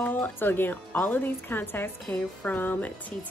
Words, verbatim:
So again, all of these contacts came from T T